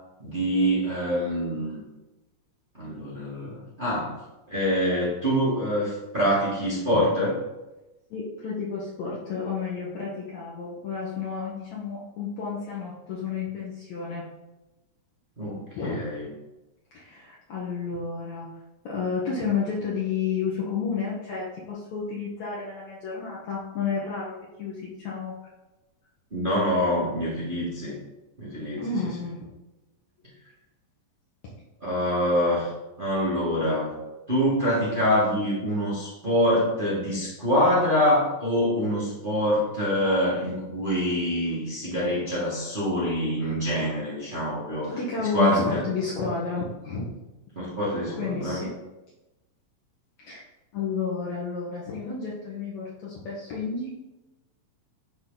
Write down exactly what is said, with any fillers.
di ehm, allora, ah, eh, tu eh, pratichi sport? Sì, pratico sport, o meglio praticavo. Ora sono, diciamo, un po' anzianotto, sono in pensione. Ok. Allora, eh, tu sei un oggetto di uso comune? Cioè, ti posso utilizzare nella mia giornata? Non è raro che ti usi, diciamo. No, no, mi utilizzi, mi utilizzi, sì, sì. Mm, Uh, allora, tu praticavi uno sport di squadra o uno sport eh, in cui si gareggia da soli in genere, diciamo proprio di praticavo uno squadra sport intesa. di squadra, Uno sport di quindi squadra, sì. Allora, allora, sei un oggetto che mi porto spesso in giro.